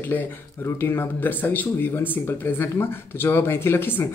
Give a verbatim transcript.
એટલે રૂટીનમાં દર્શાવીશું વી વન સિમ્પલ પ્રેઝન્ટમાં. તો જવાબ અહીંથી લખીશું